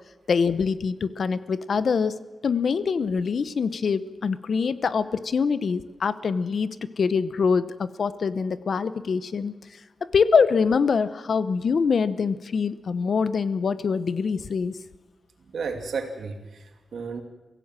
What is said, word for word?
the ability to connect with others, to maintain relationship and create the opportunities often leads to career growth uh, faster than the qualification. Uh, People remember how you made them feel uh, more than what your degree says. Yeah, exactly.